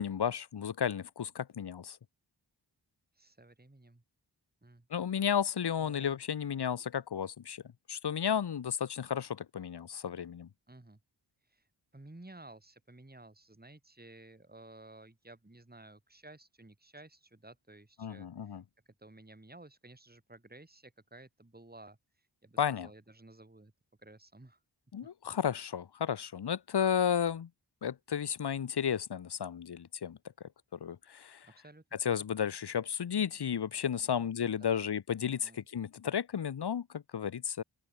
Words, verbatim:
Ним ваш музыкальный вкус как менялся? Со временем. М. Ну, менялся ли он или вообще не менялся? Как у вас вообще? Что у меня он достаточно хорошо так поменялся со временем. Мгм. Поменялся, поменялся. Знаете, э, я б не знаю, к счастью, не к счастью, да, то есть, э, Мгм, мгм. как это у меня менялось. Конечно же, прогрессия какая-то была. Я бы сказал, Понятно. я даже назову это прогрессом. Ну, хорошо, хорошо. Но это это весьма интересная на самом деле тема такая, которую Абсолютно. хотелось бы дальше еще обсудить и вообще на самом деле Да. даже и поделиться Мгм. какими-то треками, но, как говорится